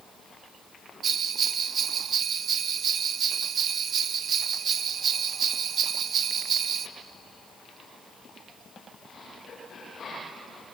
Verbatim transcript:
(no speech)